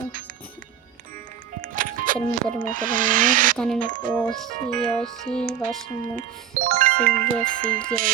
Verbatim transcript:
Kırmızı kırmızı kırmızı bir tane ohi ohi başımı silge silge.